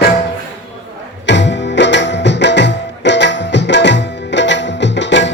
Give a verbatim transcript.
(no speech)